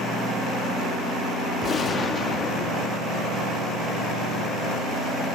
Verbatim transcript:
(no speech)